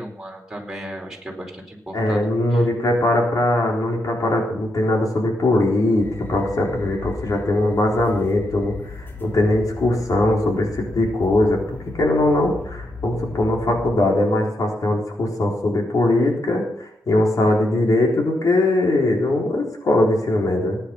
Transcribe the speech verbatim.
um ano também, eu acho que é bastante É, importante. não lhe prepara para, não lhe prepara, não tem nada sobre política para você aprender, para você já ter um embasamento, não, não ter nem discussão sobre esse tipo de coisa, porque querendo ou não, vamos supor, na faculdade é mais fácil ter uma discussão sobre política em uma sala de direito do que numa escola de ensino médio, né?